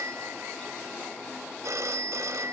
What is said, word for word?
(no speech)